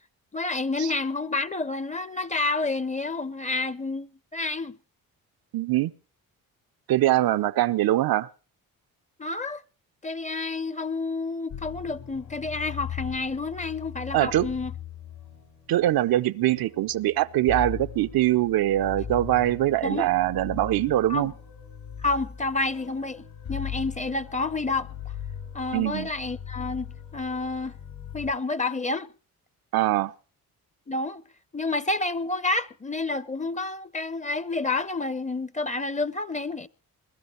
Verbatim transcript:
với lại ngân hàng mà không bán được là nó nó trao liền nhiều à nó ăn Ừ hứ. ca pê i mà mà căng vậy luôn á hả? đó. ca pê i không không có được, ca pê i họp hàng ngày luôn anh, không phải là À, họp. trước trước em làm giao dịch viên thì cũng sẽ bị áp ca pê i về các chỉ tiêu về ờ, cho vay với lại Đúng. là là, là bảo hiểm rồi đúng không? Không, không cho vay thì không bị, nhưng mà em sẽ là có huy động, ờ, Ừ. với lại ờ, ờ, huy động với bảo hiểm. À, Đúng, nhưng mà sếp em không có gắt nên là cũng không có căng ấy việc đó, nhưng mà cơ bản là lương thấp nên nghỉ.